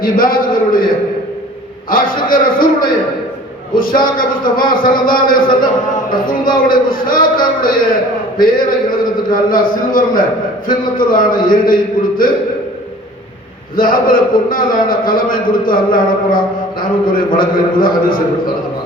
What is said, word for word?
இபாதுகளுடைய ஆஷிக ரசூலுடைய உஷாக முஸ்தபா ஸல்லல்லாஹு அலைஹி வஸல்லம் ரசூலுல்லாஹ்வுடைய உஷாகவுடைய பேரை எழுதுறதுக்கு அல்லாஹ் சில்வர்ல ஃபில்லத்துலான ஏடை கொடுத்து ذهبல பொன்னாலான கலமை கொடுத்து அல்லாஹ் அனுப்புறான். நாமத்துடைய மலக்கள் என்பது ஹதீஸில் வருகிறது.